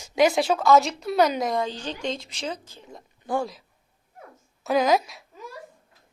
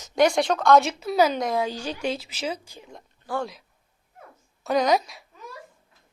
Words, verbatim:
Neyse çok acıktım ben de ya. Yiyecek de hiçbir şey yok ki. Ne oluyor? O ne lan?